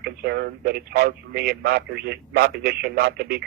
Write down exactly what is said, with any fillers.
concerned, but it's hard for me in my, posi- my position not to be